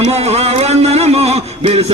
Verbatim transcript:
వందనము